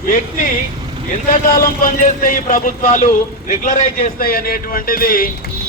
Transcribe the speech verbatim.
వ్యక్తి ఎంతకాలం పనిచేస్తే ఈ ప్రభుత్వాలు రెగ్యులరైజ్ చేస్తాయి అనేటువంటిది